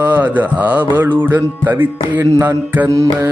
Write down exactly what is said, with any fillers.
அவளுடன் தவித்தேன் நான் கண்ண